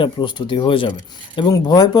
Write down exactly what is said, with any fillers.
প্রস্তুতি হয়ে যাবে এবং ভয়